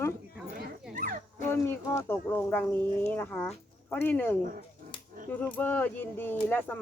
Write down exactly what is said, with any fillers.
โดยมีข้อตกลงดังนี้นะคะข้อที่หนึ่งยูทูบเบอร์ยินดีและส